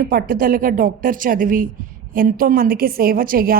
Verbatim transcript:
పట్టుదలగా డాక్టర్ చదివి ఎంతోమందికి సేవ చేయాలి.